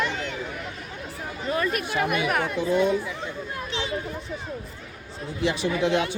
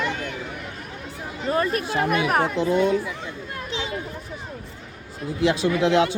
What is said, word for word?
Role ঠিক করে করবা তুমি কি একশো মিটারে আছো?